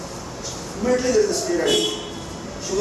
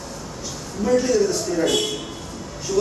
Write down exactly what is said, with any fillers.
Immediately there is a state added.